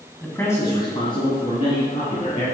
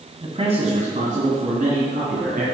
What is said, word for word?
The press is responsible for many popular aircraft.